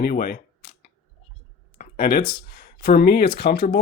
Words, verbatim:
anyway. And it's, for me, it's comfortable.